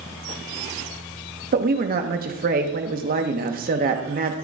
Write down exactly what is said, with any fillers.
But we were not much afraid when it was light enough so that Matt